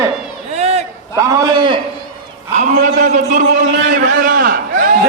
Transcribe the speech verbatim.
তাহলে আমরা তো দুর্বল নাই ভাইরা।